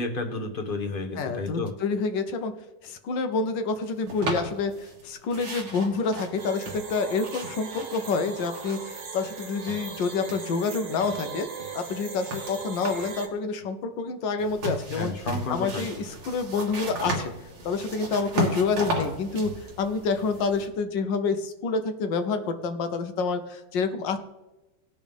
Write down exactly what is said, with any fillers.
একটা দূরত্ব তৈরি হয়ে গেছে, হ্যাঁ, তাই তো? দূরত্ব তৈরি হয়ে গেছে এবং স্কুলের বন্ধুদের কথা যদি বলি, আসলে স্কুলে যে বন্ধুরা থাকে তাদের সাথে একটা এরকম সম্পর্ক হয় যে আপনি তার সাথে যদি যদি আপনার যোগাযোগ নাও থাকে, আপনি যদি তার সাথে কথা নাও বলেন, তারপরে কিন্তু সম্পর্ক কিন্তু আগের মধ্যে আছে। যেমন হ্যাঁ, আমার সম্পর্কটা যে স্কুলের বন্ধুগুলো আছে, তাদের সাথে কিন্তু আমার কোনো যোগাযোগ নেই। কিন্তু আমি কিন্তু এখনো তাদের সাথে যেভাবে স্কুলে থাকতে ব্যবহার করতাম বা তাদের সাথে আমার যেরকম আত